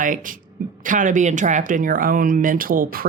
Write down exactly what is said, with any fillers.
like kind of being trapped in your own mental prison.